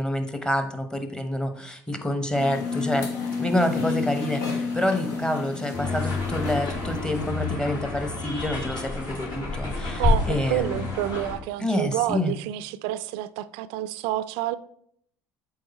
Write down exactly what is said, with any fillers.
mentre cantano, poi riprendono il concerto, cioè vengono anche cose carine, però dico cavolo, cioè passato tutto il, tutto il tempo praticamente a fare sti video non te lo sei proprio goduto. Eh, E, quello è il problema, che non te lo eh godi, sì, finisci per essere attaccata al social